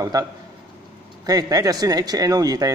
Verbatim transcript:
就得。OK， 第一隻酸係 H N O 二，第